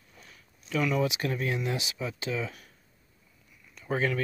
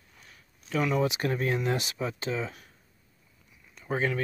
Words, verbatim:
Don't know what's going to be in this, but uh, we're going to be